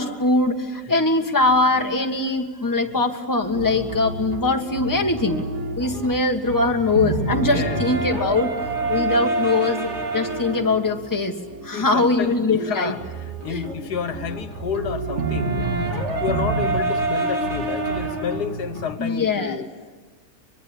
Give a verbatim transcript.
food, any flower, any mm, like perfume, like um, perfume, anything we smell through our nose. And just Yes, think about without nose, just think about your face, see, how you sometimes, will look yeah, like. in, if you are heavy cold or something, you are not able to smell that food. Actually, the smelling sense sometimes it will Yes,